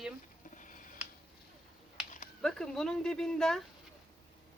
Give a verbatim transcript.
Bakın bunun dibinde